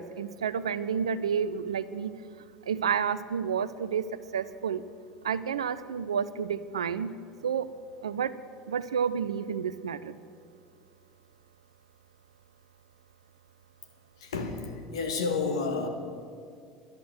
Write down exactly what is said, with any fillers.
Instead of ending the day like we, if I ask you was today successful, I can ask you was today kind. So uh, what what's your belief in this matter? Yeah, so uh,